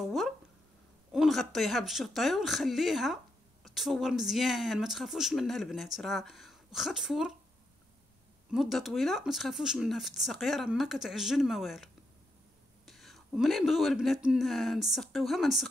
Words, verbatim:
نصور ونغطيها بالشرطايه ونخليها تفور مزيان. ما تخافوش منها البنات، راه واخا تفور مده طويله ما تخافوش منها في التسقيه، راه ما كتعجن ما والو. ومنين نبغيو البنات نسقيوها ما نسقيوها